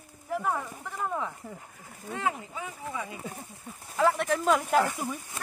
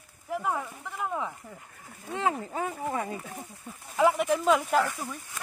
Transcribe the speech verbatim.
Dạ bang, tak kenal lah. Hmm, oh kan itu. Alak dekat mal cak suhui.